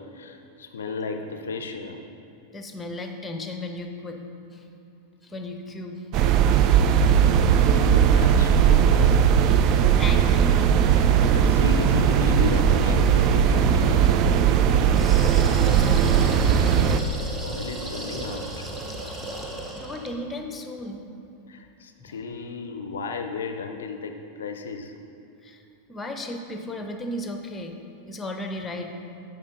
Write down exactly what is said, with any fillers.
Smell like the fresh air. They smell like tension when you quit, when you queue. Thank you. Not anytime soon. Still, why wait until the crisis? Why shift before everything is okay? Is already right.